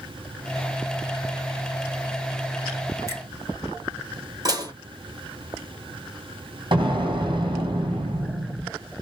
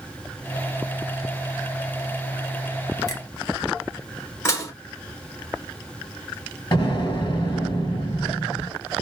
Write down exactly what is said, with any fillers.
(no speech)